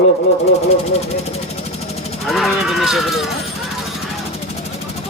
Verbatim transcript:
Halo, halo, halo, halo, halo. Halo, Indonesia dulu.